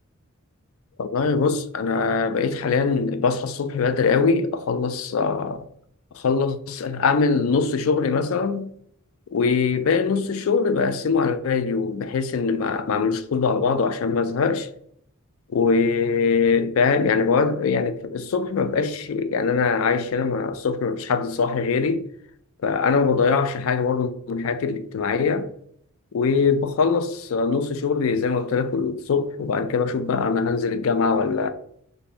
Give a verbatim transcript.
والله بص، انا بقيت حاليا بصحى الصبح بدري قوي، اخلص آه، اخلص اعمل نص شغلي مثلا، وباقي نص الشغل بقسمه على باقي اليوم، بحيث ان ما ما اعملوش كله على بعضه عشان ما ازهقش. و فاهم يعني بقعد يعني الصبح ما بقاش، يعني انا عايش هنا مع الصبح ما فيش حد صاحي غيري، فانا ما بضيعش حاجه برضه من حياتي الاجتماعيه. وبخلص نص شغلي زي ما قلت لك الصبح، وبعد كده بشوف بقى انا هنزل الجامعه ولا